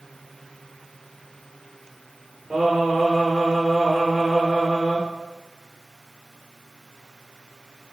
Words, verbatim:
Uh...